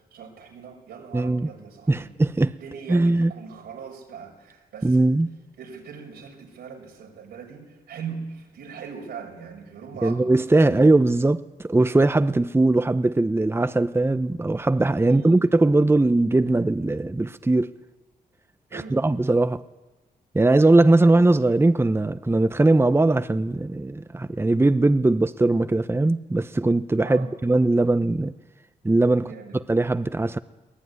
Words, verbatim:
شهر الطحينة يا نهار مم. أبيض يا صاحبي، الدنيا بتكون خلاص بقى. بس مم. الفطير المشلتت فعلا بس بتاع البلدي حلو، الفطير حلو فعلا يعني بيعملوه يعني بعض. بيستاهل، ايوه بالظبط، وشويه حبه الفول وحبه ال- العسل، فاهم؟ او حبه ح- يعني انت ممكن تاكل برضو الجبنه بال- بالفطير. اختراع بصراحه. يعني عايز اقول لك مثلا واحنا صغيرين كنا كنا نتخانق مع بعض عشان يعني بيض بيض بالبسطرمه كده، فاهم؟ بس كنت بحب اه كمان اللبن. اللبن كنت جامد. بحط عليه حبه عسل.